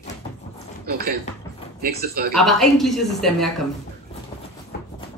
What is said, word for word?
Okay, nächste Frage. Aber eigentlich ist es der Mehrkampf.